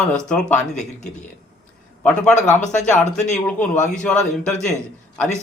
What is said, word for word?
रस्त्यावर पाहणी देखील केली आहे. पाठोपाठ ग्रामस्थांच्या अडचणी ओळखून वागीशेवारात इंटरचेंज आणि